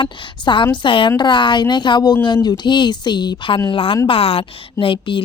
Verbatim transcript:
สามแสนรายนะคะวงเงินอยู่ที่ สี่พัน ล้านบาทในปี